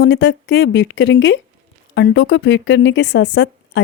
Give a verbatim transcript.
होने तक बीट करेंगे। अंडों को बीट करने के साथ साथ